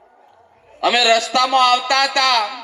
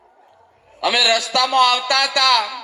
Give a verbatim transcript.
અમે રસ્તામાં આવતા હતા